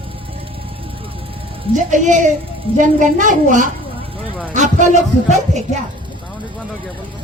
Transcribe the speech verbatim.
ये जनगणना हुआ, आपका लोग सुपर थे क्या?